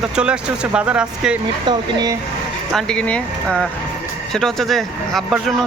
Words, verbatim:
তো চলে আসছে হচ্ছে বাজার আজকে মিফতাহলকে নিয়ে, আন্টিকে নিয়ে। সেটা হচ্ছে যে আব্বার জন্য